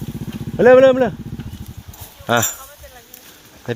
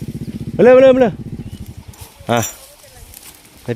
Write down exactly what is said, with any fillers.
มาเลยมาเลยมาเลยอ่ะ